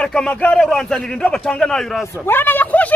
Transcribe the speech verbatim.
Reka amagare uranzanira indabo cyangwa nayo uraza.